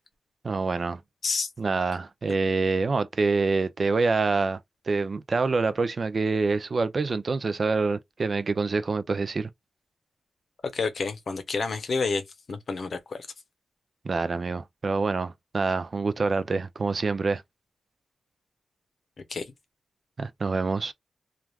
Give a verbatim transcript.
No, bueno, nada. Eh, bueno, te, te voy a. Te, te hablo la próxima que suba el peso, entonces a ver qué, me, qué consejo me puedes decir. Ok, ok. Cuando quiera me escribe y nos ponemos de acuerdo. Dale, amigo. Pero bueno, nada, un gusto hablarte, como siempre. Ok. Ah, nos vemos.